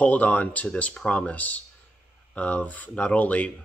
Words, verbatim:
hold on to this promise of not only